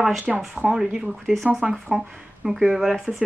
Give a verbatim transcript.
acheté en francs, le livre coûtait cent cinq francs. Donc euh, voilà, ça c'est